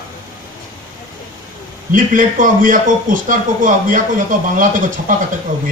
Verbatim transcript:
leaflet को अगुया को poster को को अगुया को जो तो बांग्ला ते को छपा करते को